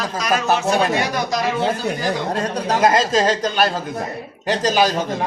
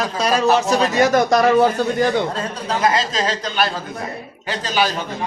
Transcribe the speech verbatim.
তার হোয়াটসঅ্যাপে দিয়ে দাও, তার হোয়াটসঅ্যাপে দিয়ে দাও। না হেতে হেতে লাইভ হতে যায়, হেতে লাইভ হতে